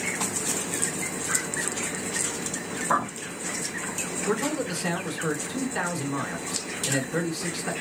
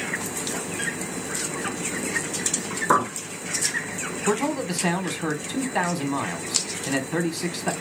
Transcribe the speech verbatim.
We're told that the sound was heard two thousand miles and at thirty-six